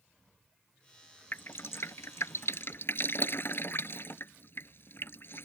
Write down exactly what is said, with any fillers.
(no speech)